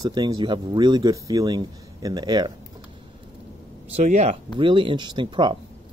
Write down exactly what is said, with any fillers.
of things, you have really good feeling in the air. So yeah, really interesting prop.